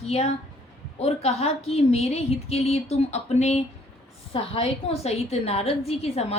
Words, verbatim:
किया और कहा कि मेरे हित के लिए तुम अपने सहायकों सहित नारद जी की समाधि